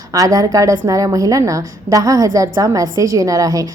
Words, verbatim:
आधार card असणाऱ्या महिलांना दहा हजारचा मेसेज येणार आहे.